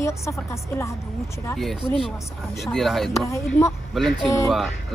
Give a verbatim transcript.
سفر كاس إلا هذا وجهه ولين واسع إن شاء الله. بلنتين